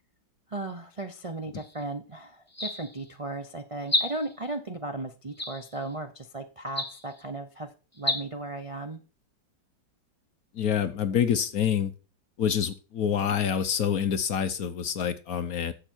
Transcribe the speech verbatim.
Oh, there's so many different different detours, I think. I don't I don't think about them as detours though, more of just like paths that kind of have led me to where I am. Yeah, my biggest thing, which is why I was so indecisive, was like, "Oh, man."